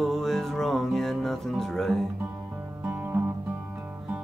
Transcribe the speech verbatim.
is wrong, yet nothing's right.